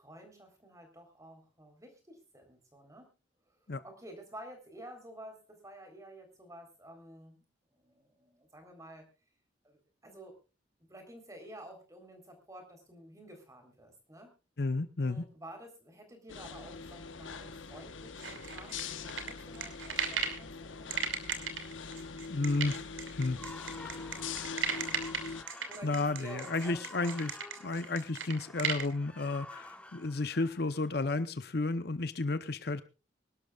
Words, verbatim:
Freundschaften halt doch auch äh, wichtig sind, so, ne? Ja. Okay, das war jetzt eher sowas, das war ja eher jetzt sowas, ähm, sagen wir mal, also da ging es ja eher auch um den Support, dass du hingefahren wirst, ne? Mhm, mhm. Hm, War das, hättet ihr da aber auch, sagen wir mal, einen Freund mitgefahren, Mhm, hm. oder ging Na, es nee, eher um eigentlich, Freundschaft? eigentlich, eig- eigentlich ging es eher darum, äh, sich hilflos und allein zu fühlen und nicht die Möglichkeit